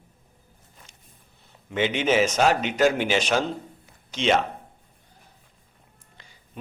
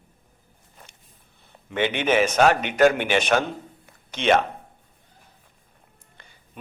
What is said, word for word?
मेडी ने ऐसा डिटर्मिनेशन किया।